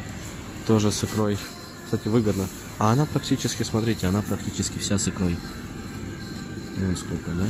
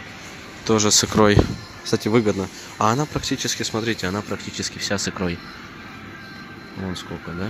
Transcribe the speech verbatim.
Тоже с икрой. Кстати, выгодно. А она практически, смотрите, она практически вся с икрой. Вон сколько, да?